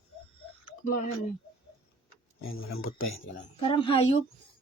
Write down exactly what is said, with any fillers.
Kumahan eh. Ayan, malambot pa eh. Parang hayop.